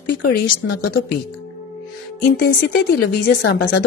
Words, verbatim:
pikërisht në këtë pikë. Intensiteti i lëvizjes së ambasadorëve